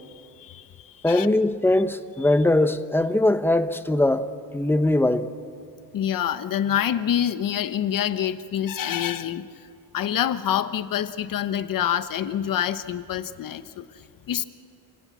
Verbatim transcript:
Families, friends, vendors, everyone adds to the lively vibe. Yeah, the night breeze near India Gate feels amazing. I love how people sit on the grass and enjoy simple snacks. So it's